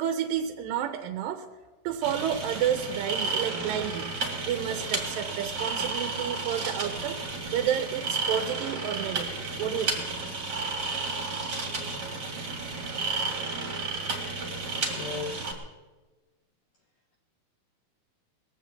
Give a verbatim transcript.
because it is not enough to follow others blind, like blindly. We must accept responsibility for the outcome, whether it's positive or negative. What do you think?